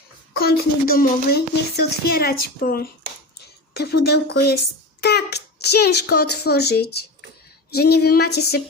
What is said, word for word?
Kątnik domowy. Nie chcę otwierać, bo te pudełko jest tak ciężko otworzyć, że nie wiem, macie sobie